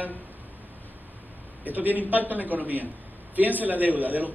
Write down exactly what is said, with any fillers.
Esto tiene impacto en la economía. Fíjense la deuda de los